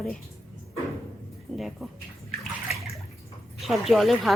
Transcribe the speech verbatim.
দেখো সব জলে ভাত